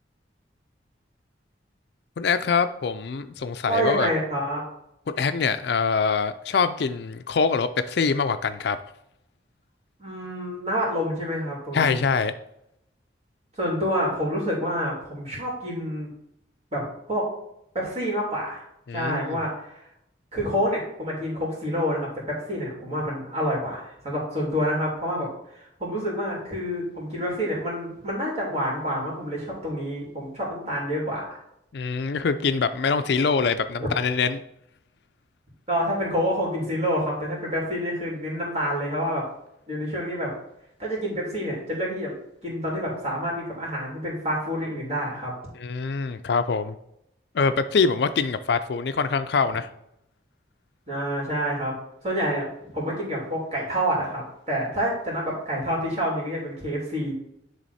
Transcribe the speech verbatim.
คุณแอคครับผมสงสัยว่ายังไงว่าแบบครับคุณแอคเนี่ยเอ่อชอบกินโค้กหรือว่าเป๊ปซี่มากกว่ากันครับอืมน้ำอัดลมใช่ไหมครับตรงนี้ใช่ใช่ส่วนตัวผมรู้สึกว่าผมชอบกินแบบพวกเป๊ปซี่มากกว่าอืใช่เพราะว่ามคือโค้กเนี่ยผมมากินโค้กซีโร่นะครับแต่เป๊ปซี่เนี่ยผมว่ามันอร่อยกว่าสำหรับส่วนตัวนะครับเพราะว่าแบบผมรู้สึกว่าคือผมกินเป๊ปซี่เนี่ยมันมันน่าจะหวานกว่ามั้งผมเลยชอบตรงนี้ผมชอบน้ำตาลเยอะกว่าอืมก็คือกินแบบไม่ต้องซีโร่เลยแบบน้ำตาลเน้นก็ถ้าเป็นโค้กก็คงกินซีโร่ครับแต่ถ้าเป็นเป๊ปซี่นี่คือเน้นน้ำตาลเลยเพราะว่าแบบอยู่ในช่วงที่แบบถ้าจะกินเป๊ปซี่เนี่ยจะเลือกที่จะกินตอนที่แบบสามารถกินกับอาหารที่เป็นฟาสต์ฟู้ดอย่างอื่นได้ครับ ๆอืมครับผมเออเป๊ปซี่ผมว่ากินกับฟาสต์ฟู้ดนี่ค่อนข้างเข้านะอ่าใช่ครับส่วนใหญ่เนี่ยผมก็กินกับพวกไก่ทอดนะครับแต่ถ้าจะนับแบบไก่ทอดที่ชอบจริงก็จะเป็น เค เอฟ ซี